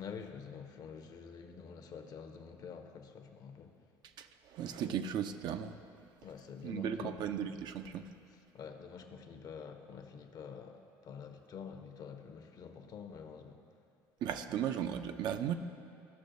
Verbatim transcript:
Ah oui, je faisais enfant, je les avais mis dans, là sur la terrasse de mon père après le soir, je me rappelle. Ouais, c'était quelque chose, clairement. Ouais, ça Une belle campagne de Ligue des Champions. Ouais, dommage qu'on finit pas, qu'on a fini pas par la victoire. La victoire est le match plus important, malheureusement. Bah, c'est dommage, on aurait déjà. Bah, moi,